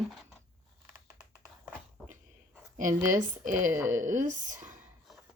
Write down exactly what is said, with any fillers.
And this is